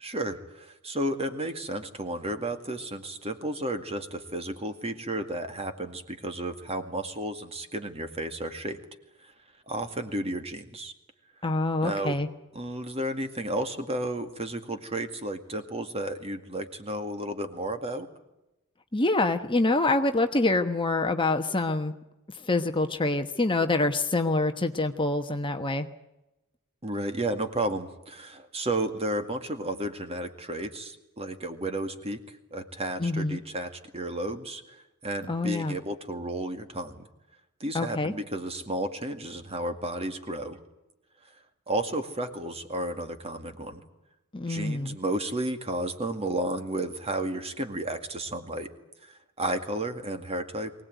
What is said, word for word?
Sure. So it makes sense to wonder about this since dimples are just a physical feature that happens because of how muscles and skin in your face are shaped, often due to your genes. Oh, Now, okay. uh, is there anything else about physical traits like dimples that you'd like to know a little bit more about? Yeah, you know, I would love to hear more about some physical traits, you know, that are similar to dimples in that way. Right, yeah, no problem. So there are a bunch of other genetic traits like a widow's peak, attached or Hmm. detached earlobes, and Oh, being yeah. able to roll your tongue. These happen Okay. because of small changes in how our bodies grow. Also, freckles are another common one. Genes Mm. mostly cause them along with how your skin reacts to sunlight. Eye color and hair type